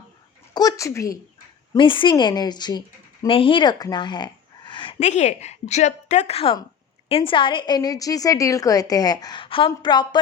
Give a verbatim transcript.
कुछ भी missing energy नहीं रखना है। देखिए, जब तक हम इन सारे एनर्जी से डील करते हैं, हम प्रॉपर